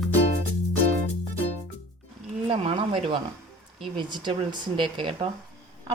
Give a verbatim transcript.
നല്ല മണം വരുവാണ് ഈ വെജിറ്റബിൾസിൻ്റെയൊക്കെ കേട്ടോ.